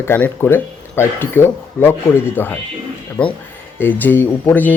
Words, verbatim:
connect করে পাইপটিকেও lock করে দিতে হয় এবং এই যেই উপরে যে